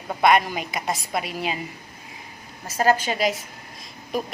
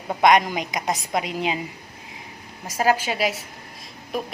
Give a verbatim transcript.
paano may katas pa rin yan. Masarap siya guys.